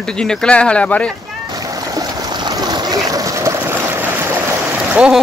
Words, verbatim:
जी निकला है हले बारे ओहो